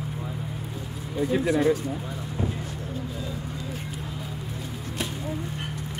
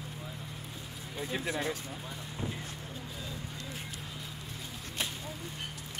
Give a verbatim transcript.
Ich gebe dir den Rest, ne?